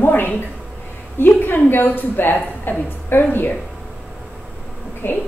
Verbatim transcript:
morning, you can go to bed a bit earlier. Okay?